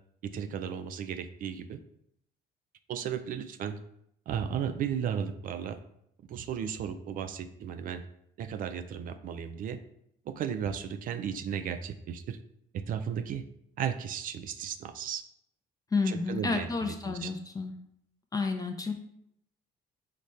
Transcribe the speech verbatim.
yeteri kadar olması gerektiği gibi. O sebeple lütfen, aaa, ara belirli aralıklarla bu soruyu sorup o bahsettiğim, hani, ben ne kadar yatırım yapmalıyım diye o kalibrasyonu kendi içinde gerçekleştir. Etrafındaki herkes için istisnasız. Hı hı. Şakalarını Evet, doğru yapabildiğin için. söylüyorsun. Aynen. Çün